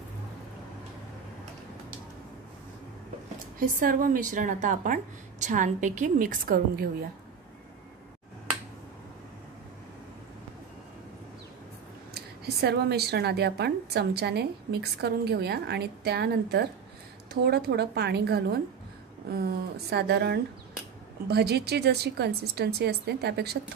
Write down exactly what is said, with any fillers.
हे सर्व मिश्रण आता आपण छानपैकी मिक्स करून घेऊया। हे सर्व मिश्रण आधी आपण चमच्याने मिक्स करून घेऊया आणि त्यानंतर थोडं थोडं पाणी घालून साधारण भजीची जशी कन्सिस्टन्सी असते त्यापेक्षा